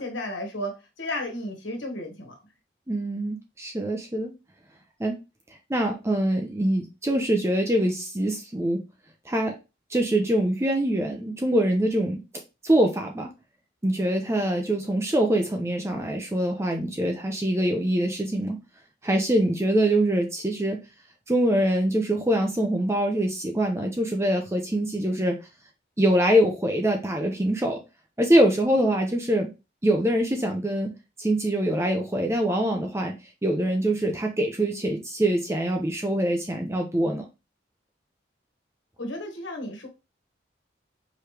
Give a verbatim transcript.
现在来说，最大的意义其实就是人情往来。嗯，是的，是的。哎，那呃，你就是觉得这个习俗，它就是这种渊源，中国人的这种做法吧？你觉得它就从社会层面上来说的话，你觉得它是一个有意义的事情吗？还是你觉得就是其实中国人就是互相送红包这个习惯呢，就是为了和亲戚就是有来有回的打个平手，而且有时候的话，就是有的人是想跟亲戚就有来有回，但往往的话，有的人就是他给出去的钱要比收回来的钱要多呢。我觉得就像你说。